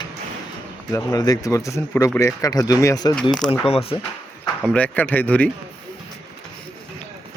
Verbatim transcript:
আপনারা দেখতে পাচ্ছেন পুরোপুরি এক কাঠা জমি আছে, দুই পয়েন্ট কম আছে, আমরা এক কাঠাই ধরি।